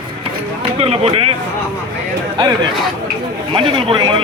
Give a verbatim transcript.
குக்கரில் போட்டு மஞ்சள் தூள் போடுங்க முதல்ல.